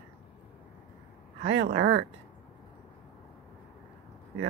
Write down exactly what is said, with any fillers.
High alert. Yeah.